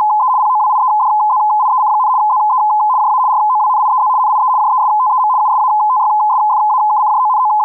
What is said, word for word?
(no speech)